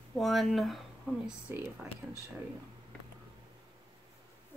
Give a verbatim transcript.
one, let me see if I can show you.